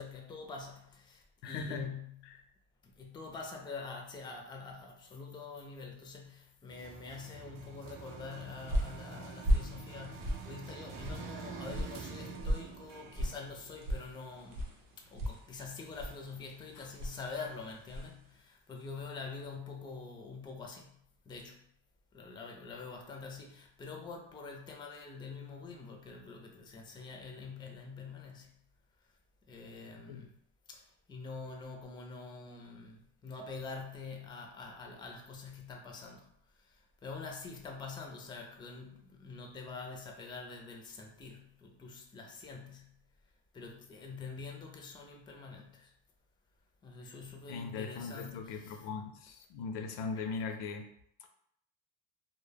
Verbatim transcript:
que todo pasa. Y, y todo pasa a, a, a, a absoluto nivel. Entonces me, me hace un poco recordar a, a, la, a la filosofía budista. Yo no, a ver, yo no soy estoico, quizás lo soy, pero no, o quizás sigo la filosofía estoica sin saberlo, ¿me entiendes? Porque yo veo la vida un poco, un poco así, de hecho, la, la, la veo bastante así, pero por, por el tema del, del mismo budismo, porque lo que se enseña es la, es la impermanencia. Eh, y no, no, como no, no apegarte a, a, a las cosas que están pasando. Pero aún así están pasando, o sea, que no te va a desapegar desde el sentir, tú, tú las sientes, pero entendiendo que son impermanentes. Eso es súper interesante. Interesante esto que propones. Interesante, mira que